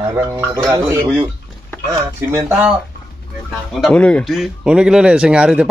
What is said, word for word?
Bareng berlaku ibu yuk. Si mental. Mental. Ngono iki lho sing arep